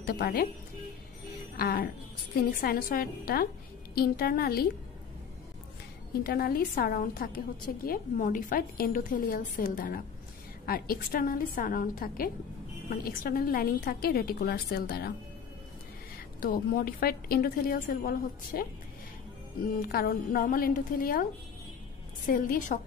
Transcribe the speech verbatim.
হতে পারে। আর স্ক্লেনিক সাইনোসয়েডটা internally internally surround থাকে হচ্ছে গিয়ে মডিফাইড এন্ডোথেলিয়াল সেল দ্বারা, আর এক্সটার্নালি সারাউন্ড থাকে মানে এক্সটার্নালি লাইনিং থাকে রেটিকুলার সেল দ্বারা। তো মডিফাইড এন্ডোথেলিয়াল সেল বলা হচ্ছে কারণ নর্মাল এন্ডোথেলিয়াল সেল দিয়ে শক্ত